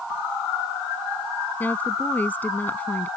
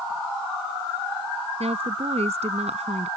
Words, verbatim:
Now if the boys did not find